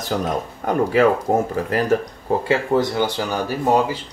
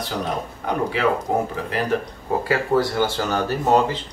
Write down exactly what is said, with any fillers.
nacional. Aluguel, compra, venda, qualquer coisa relacionada a imóveis,